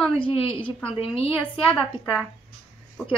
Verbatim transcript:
ano de, de pandemia, se adaptar. Porque